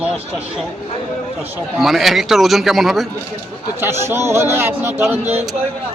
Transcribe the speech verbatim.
দশ চারশো চারশো মানে এক একটার ওজন কেমন হবে? চারশো হলে আপনার ধরেন যে